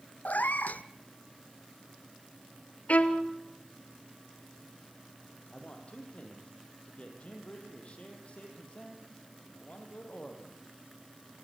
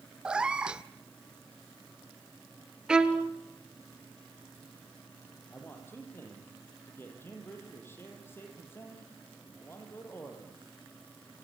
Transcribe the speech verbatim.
I want two kings to get Cambridge to share safe and sound. I want to go to Oregon.